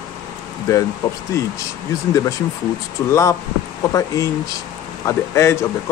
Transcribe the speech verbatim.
Then top stitch using the machine foot to lap quarter inch at the edge of the